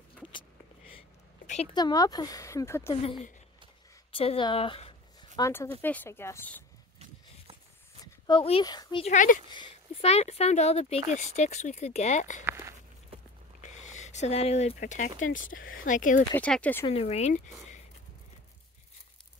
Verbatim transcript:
pick them up and put them in to the onto the fish, I guess. But we we tried to we find, found all the biggest sticks we could get, so that it would protect and like it would protect us from the rain.